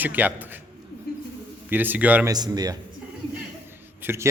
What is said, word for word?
Küçük yaktık. Birisi görmesin diye. Türkiye